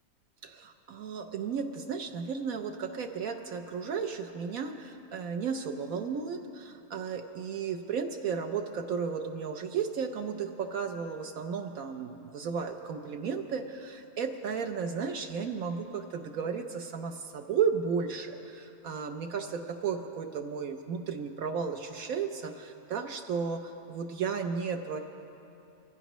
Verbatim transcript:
А, нет, ты знаешь, наверное, вот какая-то реакция окружающих меня, э, не особо волнует. А, и, в принципе, работы, которые вот у меня уже есть, я кому-то их показывала, в основном там вызывают комплименты. Это, наверное, знаешь, я не могу как-то договориться сама с собой больше. А, мне кажется, это такой какой-то мой внутренний провал ощущается, так что вот я не творю